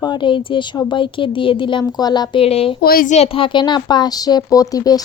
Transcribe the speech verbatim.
তারপর এই যে সবাইকে দিয়ে দিলাম কলা পেড়ে। ওই যে থাকে না পাশে প্রতিবেশী